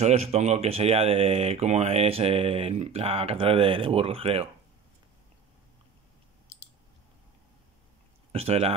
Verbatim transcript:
supongo que sería de cómo es eh, la catedral de, de Burgos, creo. Esto de la